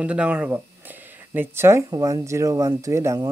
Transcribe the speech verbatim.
কোনটো ডাঙৰ হ'ব নিশ্চয় one zero one two এ ডাঙৰ